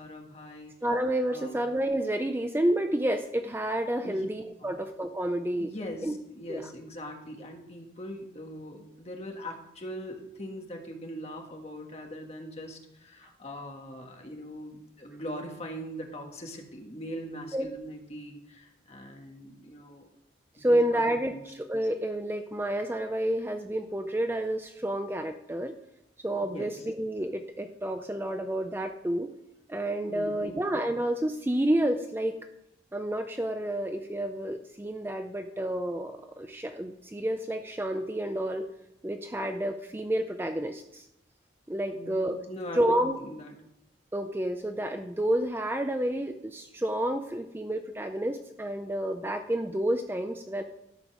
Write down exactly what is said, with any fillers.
Saramai versus Saramai is very recent, but yes, it had a healthy sort of co- comedy in, Yes, yeah. yes, exactly. And people, uh, there were actual things that you can laugh about rather than just, uh, you know, glorifying the toxicity, male masculinity, and, you know, So these in sort that, of it sh- things. uh, uh, like Maya Sarabhai has been portrayed as a strong character. So obviously, Yes. it it talks a lot about that too. And uh, Hmm. yeah, and also serials like I'm not sure uh, if you have uh, seen that, but uh, sh- serials like Shanti and all, which had uh, female protagonists, like uh, No, I've not strong. seen that. Okay, so that those had a very strong f- female protagonists, and uh, back in those times when